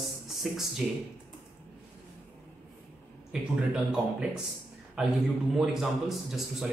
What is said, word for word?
six j, it would return complex. I'll give you two more examples just to solve